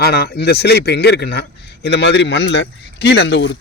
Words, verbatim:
ஆனால் இந்த சிலை இப்போ எங்கே இருக்குன்னா இந்த மாதிரி மண்ணில் கீழே அந்த ஒரு